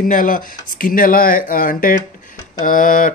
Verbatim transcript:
skin ఎలా skin ఎలా అంటే